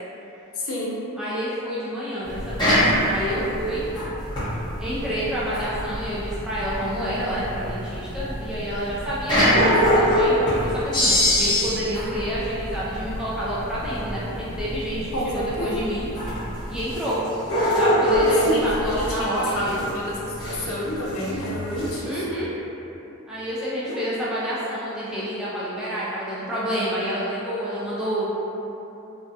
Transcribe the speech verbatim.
Sim, aí eu fui de manhã dessa vez. Aí eu fui, entrei pra avaliação e eu disse pra ela como era, ela era pra dentista, e aí ela já sabia que eu só que eles poderiam ter agilizado de me colocar logo pra dentro, né? Porque teve gente que chegou depois de mim e entrou. Pra poder explicar logo na hora uma dessa discussão também. Uhum. Aí a gente fez essa avaliação, eu tentei ligar pra liberar, tava dando problema, e ela ligou, ela mandou